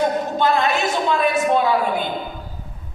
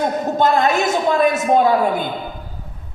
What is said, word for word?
O paraíso para eles morarem ali.